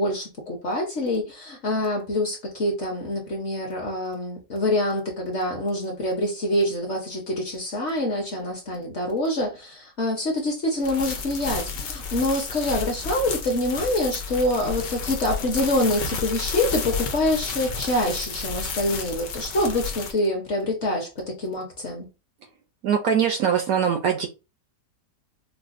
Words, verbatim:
больше покупателей, а, плюс какие-то, например, ам, варианты, когда нужно приобрести вещь за двадцать четыре часа, иначе она станет дороже. Все это действительно может влиять. Но скажи, обращала ли ты внимание, что вот какие-то определенные типы вещей ты покупаешь э, чаще, чем остальные? Вот что обычно ты приобретаешь по таким акциям? Ну, конечно, в основном